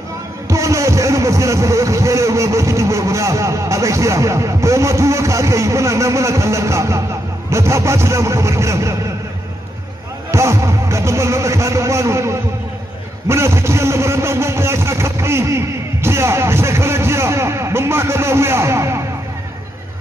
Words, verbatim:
to wannan wata irin basira ta da ka kere ruwa bokiti guda a tsakiya ko matuwa ka aka yi muna nan muna kallon ka da ta ɓaci da muka bar gidan ta ga damar na tsakanin wano muna cikin lamarin dan gwamna ya sha kafi jiya da shekarar jiya mun ma ɗana wuya